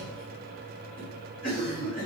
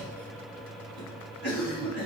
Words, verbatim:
(no speech)